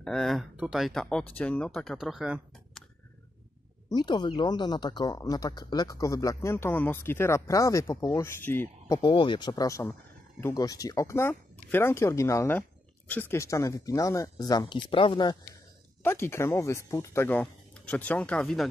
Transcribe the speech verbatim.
E, tutaj ta odcień, no taka trochę... Mi to wygląda na, tako, na tak lekko wyblakniętą moskitera prawie po połości, po połowie, przepraszam, długości okna. Firanki oryginalne, wszystkie ściany wypinane, zamki sprawne. Taki kremowy spód tego przedsionka widać.